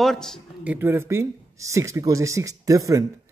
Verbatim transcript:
parts, it would have been six because there's six different